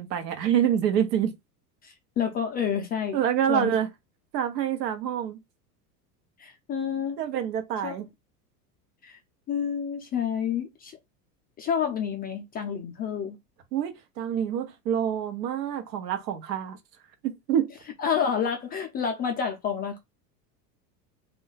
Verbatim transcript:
ไปอ่ะให้ดูซีรีส์จีน แล้วก็เออใช่ แล้วก็ เรา เราจะสาปให้สาปห้อง เออ จะเป็นจะ ช ตา อย บ เออ ใช่ ช ชอบอันนี้ไหม จางหลินเฮ่อ อุ๊ย จางหลินเฮ่อ หล่อมาก ของรักของข้า อ้าวเหรอ รัก รักมาจากของรัก